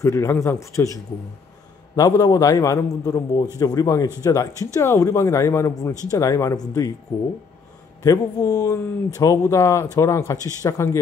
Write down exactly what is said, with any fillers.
글을 항상 붙여주고, 나보다 뭐 나이 많은 분들은 뭐 진짜 우리 방에 진짜 나, 진짜 우리 방에 나이 많은 분은 진짜 나이 많은 분도 있고, 대부분 저보다 저랑 같이 시작한 게